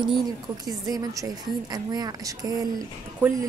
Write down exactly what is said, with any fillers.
الكوكيز زي ما انتم شايفين انواع اشكال بكل